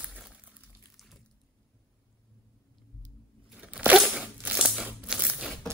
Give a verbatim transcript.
(no speech)